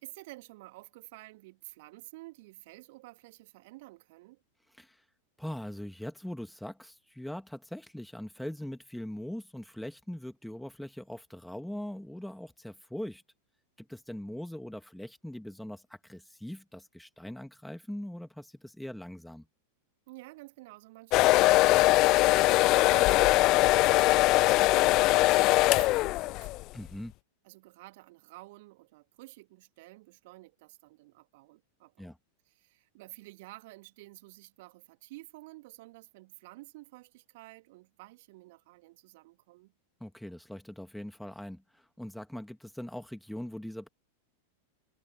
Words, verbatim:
Ist dir denn schon mal aufgefallen, wie Pflanzen die Felsoberfläche verändern können? Boah, also jetzt, wo du's sagst, ja, tatsächlich. An Felsen mit viel Moos und Flechten wirkt die Oberfläche oft rauer oder auch zerfurcht. Gibt es denn Moose oder Flechten, die besonders aggressiv das Gestein angreifen oder passiert es eher langsam? Ja, ganz genau. So manche Pflanzen reagieren besonders empfindlich auf Feuchtigkeit oder Wassereinflüsse. Mhm, Also gerade an rauen oder brüchigen Stellen beschleunigt das dann den Abbauen, Abbau. ja. Über viele Jahre entstehen so sichtbare Vertiefungen, besonders wenn Pflanzen, Feuchtigkeit und weiche Mineralien zusammenkommen. Okay, das leuchtet auf jeden Fall ein. Und sag mal, gibt es denn auch Regionen, wo dieser